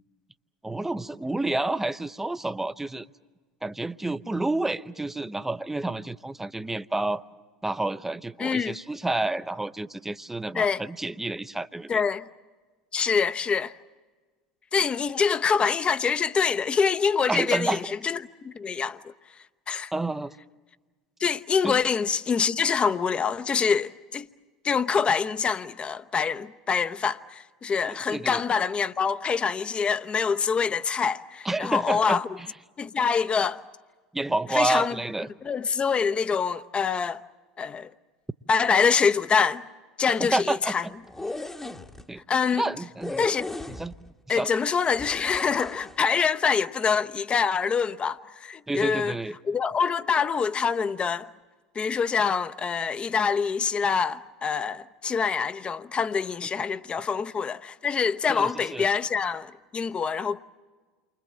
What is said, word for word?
我懂是无聊还是说什么，就是感觉就不入味，就是然后因为他们就通常就面包，然后可能就裹一些嗯，蔬菜，然后就直接吃的嘛，很对简易的一餐，对不对？对，是是。对，你这个刻板印象其实是对的，因为英国这啊，边的饮真的食真的是这个样子。啊，对，英国的饮食饮食就是很无聊，就是这这种刻板印象里的白人白人饭，就是很对对对，干巴的面包，配上一些没有滋味的菜，然后偶尔会再加一个腌黄瓜之非常类的。没有滋味的那种呃呃白白的水煮蛋，这样就是一餐。对，那嗯，但是你说你呃怎说，么说呢，就是白人饭也不能一概而论吧。对对对对呃，对，我觉得欧洲大陆他们的，比如说像呃意大利、希腊、呃西班牙这种，他们的饮食还是比较丰富的。但是再往北是是是，边儿，像英国，然后